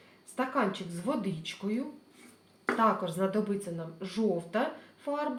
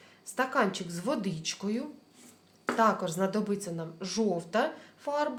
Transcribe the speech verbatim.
стаканчик з водичкою. Також знадобиться нам жовта фарба